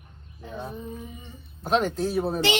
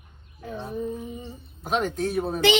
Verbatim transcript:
บ่ทันได้ตีอยู่บ่แม่นบ่